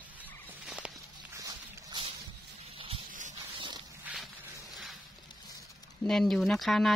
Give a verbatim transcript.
แน่นอยู่นะคะ